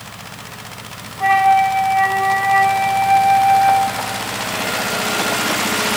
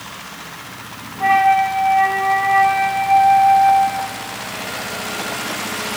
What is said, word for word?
(no speech)